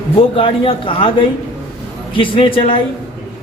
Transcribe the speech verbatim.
वो गाड़ियां कहाँ गई, किसने चलाई,